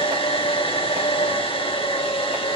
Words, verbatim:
(no speech)